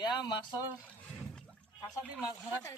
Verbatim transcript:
এয়া মাছৰ কাছা দি মাছ ধৰা